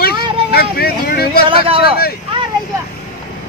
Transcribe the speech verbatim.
నాకు పేరు